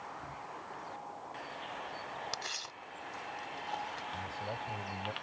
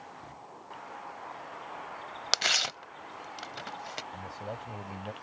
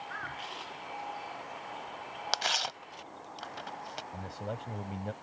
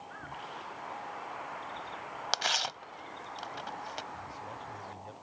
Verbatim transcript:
Mesela